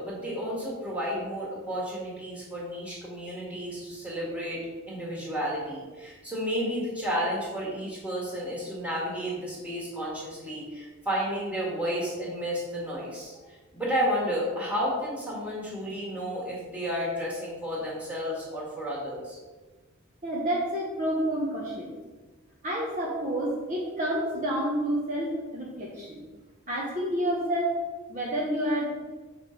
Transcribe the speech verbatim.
but they also provide more opportunities for niche communities to celebrate individuality. So maybe the challenge for each person is to navigate the space consciously, finding their voice amidst the noise. But I wonder, how can someone truly know if they are dressing for themselves or for others? Yeah, that's a profound question. I suppose it comes down to self reflection. Asking yourself whether you are